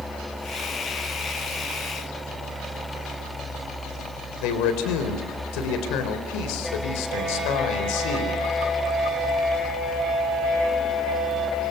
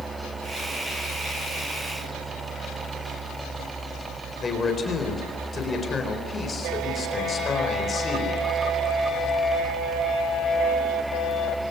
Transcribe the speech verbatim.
They were attuned to the eternal peace of eastern sky and sea.